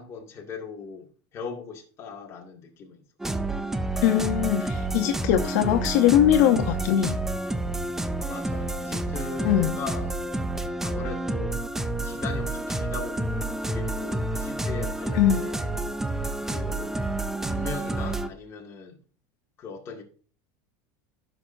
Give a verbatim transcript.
한번 제대로 배워보고 싶다라는 느낌은 있었어요. 음, 이집트 역사가 확실히 흥미로운 것 같긴 해. 맞아요. 이집트가 아무래도 기간이 엄청 길다 보니까 그리고 이집트의 음. 문명이나 아니면은 그 어떤